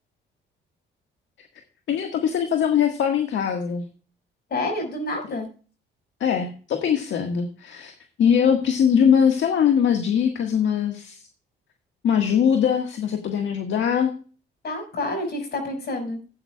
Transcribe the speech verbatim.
Menina, tô pensando em fazer uma reforma em casa. Sério? Do nada? É, tô pensando. E eu preciso de umas, sei lá, umas dicas, umas, uma ajuda, se você puder me ajudar. Tá, claro. O que que você tá pensando?